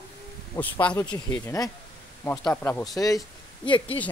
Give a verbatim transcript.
os fardos de rede, né? Mostrar para vocês. E aqui, gente,